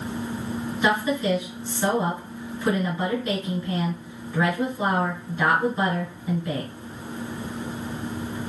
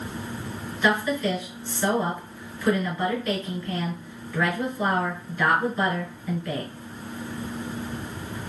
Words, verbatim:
Stuff the fish, sew up, put in a buttered baking pan, dredge with flour, dot with butter, and bake.